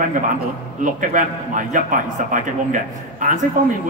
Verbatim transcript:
嘅版本，六 G RAM 同埋一百二十八 G ROM 嘅。顏色方面會